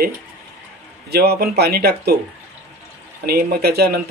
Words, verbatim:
जेव्हा आपण पाणी टाकतो आणि मग त्याच्यानंतर